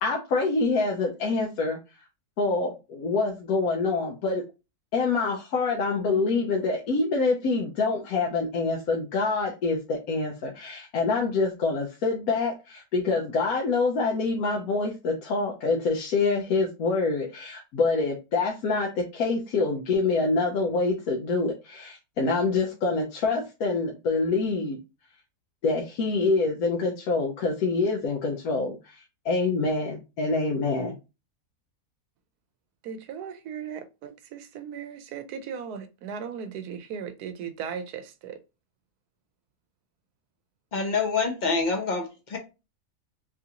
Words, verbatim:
I pray he has an answer for what's going on. But in my heart, I'm believing that even if he don't have an answer, God is the answer. And I'm just going to sit back because God knows I need my voice to talk and to share his word. But if that's not the case, he'll give me another way to do it. And I'm just going to trust and believe that he is in control because he is in control. Amen and amen. Did you all hear that? What Sister Mary said? Did you all, not only did you hear it, did you digest it? I know one thing. I'm going to